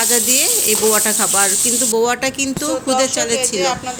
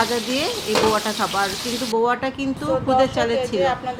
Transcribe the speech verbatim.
ভাজা দিয়ে এই বৌয়াটা খাবো। আর কিন্তু বৌয়াটা কিন্তু খুদের চালের ছিল।